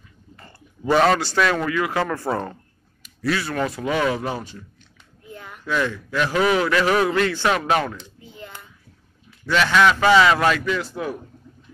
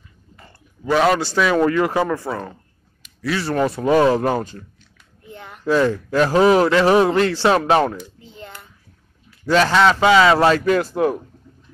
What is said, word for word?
Well, I understand where you're coming from. You just want some love, don't you? Yeah. Hey, that hug, that hug means something, don't it? Yeah. That high five like this, though.